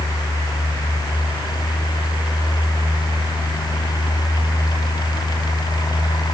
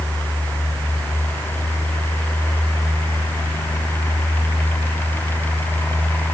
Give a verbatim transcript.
(no speech)